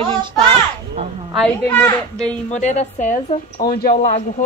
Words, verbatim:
A gente tá. Uhum. Aí vem, More... vem Moreira César, onde é o Lago